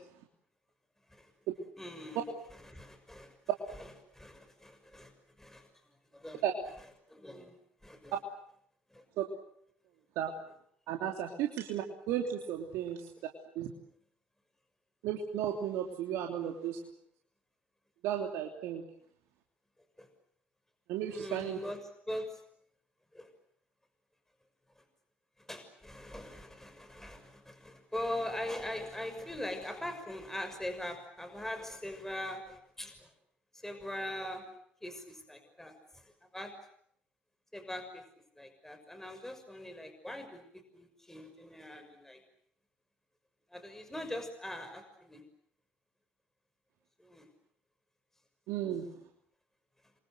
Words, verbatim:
So that and as I feel too, she might be going through some things that is maybe not opening up to you and all of this. That's what I think. And maybe she's Mm, finding but but but I, I I feel like apart from herself, I've, I've had several several cases like that. I've had several cases like that, and I'm just wondering like why do people change generally? Like I don't, it's not just her actually. So mm,